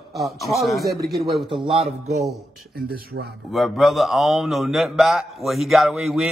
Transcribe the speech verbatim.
Uh, Charlie was able to get away with a lot of gold in this robbery. Well, brother, I don't know nothing about what he got away with.